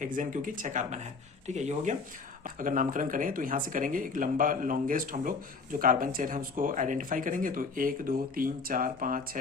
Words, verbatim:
Hexane क्योंकि छह carbon है। ठीक है, ये हो गया। अगर नामकरण करें तो यहाँ से करेंगे एक लंबा लॉन्गेस्ट हम लोग जो कार्बन चेयर है उसको आइडेंटिफाई करेंगे। तो एक दो तीन चार पाँच छः